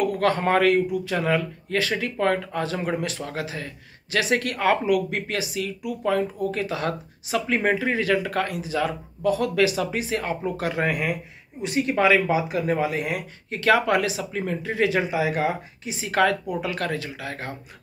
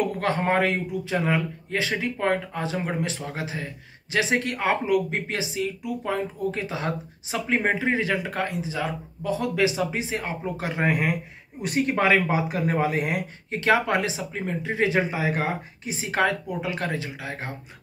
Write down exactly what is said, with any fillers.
लोगों का हमारे YouTube channel ST point Azamgarh में स्वागत है। जैसे कि आप लोग बीपीएससी टू पॉइंट ओ के तहत सप्लीमेंट्री रिजल्ट का इंतजार बहुत बेसब्री से आप लोग कर रहे हैं, उसी के बारे में बात करने वाले हैं कि क्या पहले सप्लीमेंट्री रिजल्ट आएगा कि शिकायत पोर्टल का रिजल्ट आएगा।